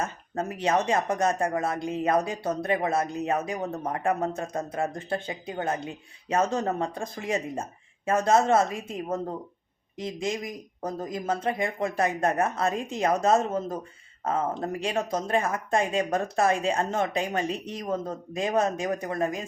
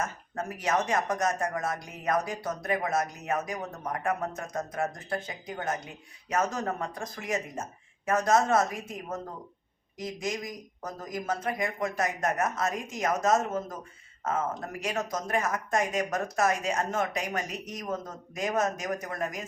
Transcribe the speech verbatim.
ನಮಗೆ ಯಾವುದೇ ಅಪಘಾತಗಳಾಗಲಿ, ಯಾವುದೇ ತೊಂದರೆಗಳಾಗಲಿ, ಯಾವುದೇ ಒಂದು ಮಾಟ ಮಂತ್ರ ತಂತ್ರ ದುಷ್ಟಶಕ್ತಿಗಳಾಗಲಿ ಯಾವುದೂ ನಮ್ಮ ಹತ್ರ ಸುಳಿಯೋದಿಲ್ಲ. ಯಾವುದಾದ್ರೂ ಆ ರೀತಿ ಒಂದು ಈ ದೇವಿ ಒಂದು ಈ ಮಂತ್ರ ಹೇಳ್ಕೊಳ್ತಾ ಇದ್ದಾಗ ಆ ರೀತಿ ಯಾವುದಾದ್ರೂ ಒಂದು ನಮಗೇನೋ ತೊಂದರೆ ಆಗ್ತಾ ಇದೆ ಬರುತ್ತಾ ಇದೆ ಅನ್ನೋ ಟೈಮಲ್ಲಿ ಈ ಒಂದು ದೇವ ದೇವತೆಗಳು ನಾವೇನು